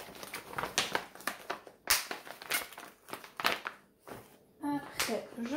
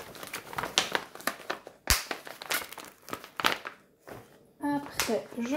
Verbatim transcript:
Après, je